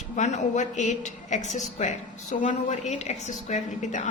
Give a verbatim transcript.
one over eight x square. So one over eight x square will be the